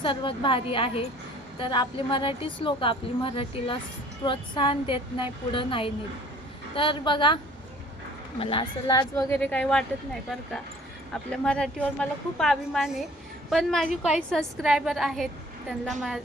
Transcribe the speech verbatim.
सर्वात भारी आहे. तर आपले मराठीच लोक आपली मराठीला प्रोत्साहन देत नाही, पुढं नाही नेत. तर बघा, मला असं लाज वगैरे काही वाटत नाही बरं का. आपल्या मराठीवर मला खूप अभिमान आहे. पण माझी काही सबस्क्रायबर आहेत, त्यांना मा